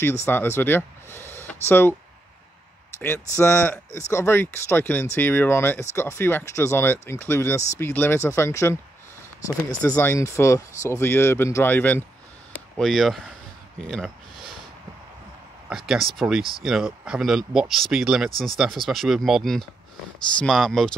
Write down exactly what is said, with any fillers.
see the start of this video. So it's uh, it's got a very striking interior on it. It's got a few extras on it, including a speed limiter function. So I think it's designed for sort of the urban driving, where you're, you know, I guess probably, you know, having to watch speed limits and stuff, especially with modern smart motor